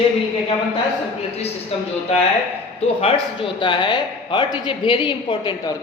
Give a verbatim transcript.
मिलके क्या बनता है, सर्कुलेटरी सिस्टम जो होता है। तो हार्ट जो होता है, heart is a very important organ.